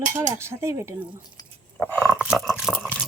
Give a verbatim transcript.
সব একসাথেই বেটে নেব।